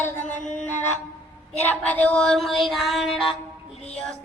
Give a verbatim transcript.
மன்னடா பிறப்பது ஓர் முறைதானடா.